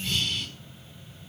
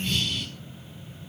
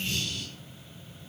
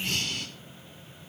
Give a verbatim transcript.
(no speech)